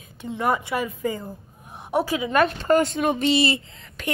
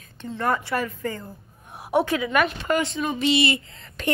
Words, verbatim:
Do not try to fail. Okay, the next person will be